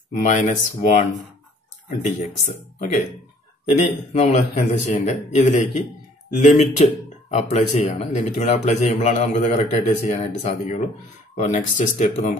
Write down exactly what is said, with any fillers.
Minus one D X. Okay, ഇനി നമ്മൾ എന്താ ചെയ്യേണ്ടത്, ഇതിലേക്ക് ലിമിറ്റ് അപ്ലൈ ചെയ്യാണ്. ലിമിറ്റ് കൂടെ അപ്ലൈ ചെയ്യുമ്പോഴാണ് നമുക്കിത് കറക്റ്റ് ആയിട്ട് ചെയ്യാനായിട്ട് സാധിക്കുള്ളൂ. അപ്പോൾ നെക്സ്റ്റ് സ്റ്റെപ്പ് നമുക്ക്